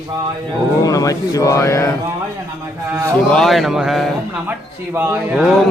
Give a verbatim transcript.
ஓம் நம சிவாய. சிவாய நமக. சிவாய நமக. ஓம் நம சிவாய. ஓம்